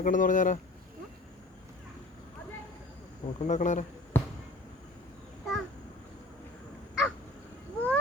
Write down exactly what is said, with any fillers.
പറഞ്ഞാരാ നോക്കുണ്ടാക്കണാരാ